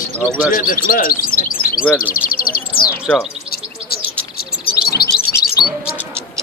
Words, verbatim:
ولاد خلاص والو شوف